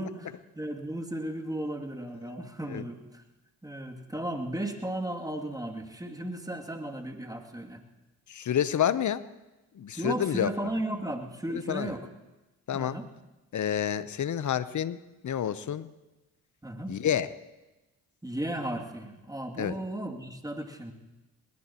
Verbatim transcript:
Evet, bunun sebebi bu olabilir abi. Anladım. Evet, tamam. beş puan aldın abi. Şimdi sen sen bana bir, bir harf söyle. Süresi var mı ya? Bir sürede yok, mi cevap? Süre falan yok abi. Süre, süre, süre falan yok. yok. Tamam. Ee, senin harfin ne olsun? Aha. Y. Y harfi. Aa, evet. Başladık şimdi.